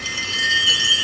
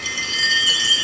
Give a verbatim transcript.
(no speech)